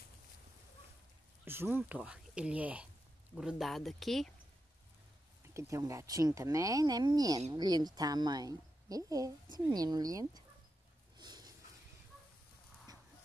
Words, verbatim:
junto, ó, ele é grudado aqui. Aqui tem um gatinho também, né, menino? Lindo tamanho. É, esse menino lindo.